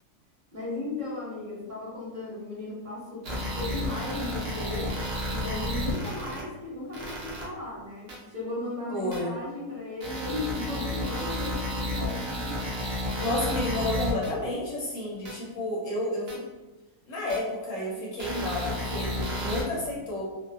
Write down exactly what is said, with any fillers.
Mas então, amiga, você estava contando que o menino passou, passou demais no motivo e aí nunca mais, que nunca mais quis falar, né? Chegou a mandar Foi. mensagem para ele e não respondeu mais depois dessa história. Nossa, me mudou completamente, assim, de tipo, eu, eu, na época eu fiquei mal, porque ele nunca aceitou